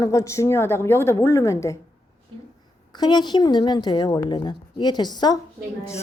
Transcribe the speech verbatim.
거 중요하다. 그럼 여기다 뭘 넣으면 돼? 그냥 힘 넣으면 돼요, 원래는. 이해됐어? 네.